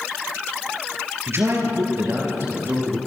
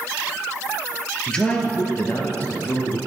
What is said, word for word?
She tried to put the dog to the door.